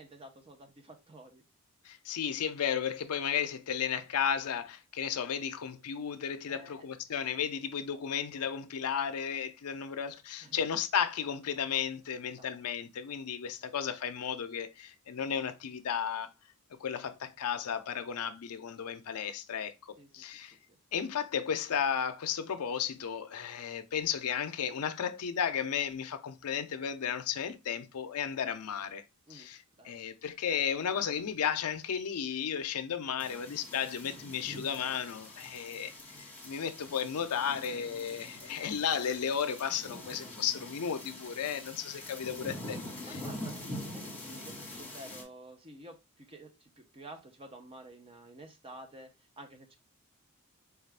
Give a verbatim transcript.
Esatto, sono tanti fattori. Sì, sì, è vero, perché poi magari se ti alleni a casa, che ne so, vedi il computer e ti dà Eh, preoccupazione, vedi tipo i documenti da compilare e ti danno pure alt cioè non stacchi completamente mentalmente, quindi questa cosa fa in modo che, ehm, non è un'attività, uhm, quella fatta a casa paragonabile quando vai in palestra, ecco. sì, sì, sì, sì, sì. E infatti a questa a questo proposito, ehm, penso che anche un'altra attività che a me mi fa completamente perdere la nozione del tempo è andare a mare. Mh, bello. Ehm, perché è una cosa che mi piace anche lì, io scendo a mare, vado in spiaggia, metto il mio asciugamano, e mi metto poi a nuotare e là le le ore passano come se fossero minuti pure, eh, non so se capita pure a te. Esatto, sì, sì, sì, sì, questo sì è vero. Sì, io più che, ci- più, più che altro ci vado a mare in, in estate, anche se